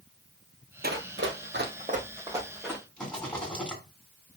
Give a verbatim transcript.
(no speech)